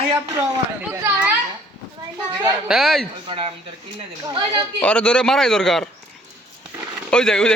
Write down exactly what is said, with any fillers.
ওরা ধরে মারাই দরকার। ওই যাই